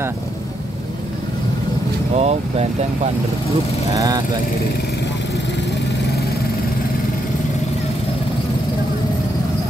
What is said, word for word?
Nah. Oh, Benteng Vandergroup. Nah, sebelah kiri.